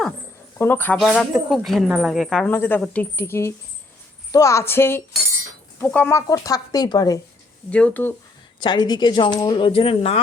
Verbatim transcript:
কোনো খাবার রাখতে খুব ঘেন্না লাগে, কারণ হচ্ছে দেখো টিকটিকি তো আছেই, পোকামাকড় থাকতেই পারে, যেহেতু চারিদিকে জঙ্গল, ওই জন্য না